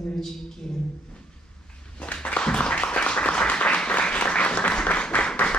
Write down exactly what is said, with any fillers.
Gelin.